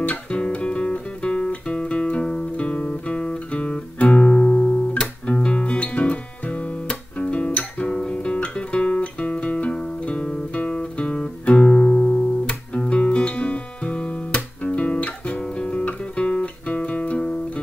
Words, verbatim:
(no speech)